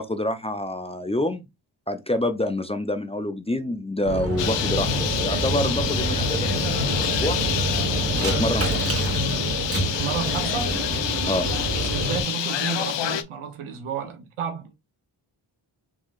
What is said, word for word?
باخد راحة يوم، بعد كده بابدأ النظام ده من أول وجديد ده وباخد راحة بس، يعتبر باخد يومين أجازة في الأسبوع وباتمرّن صح. بتتمرّن خمسة؟ آه. إزاي أنت ممكن تتمرّن خمس مرات في الأسبوع لأ بتلعب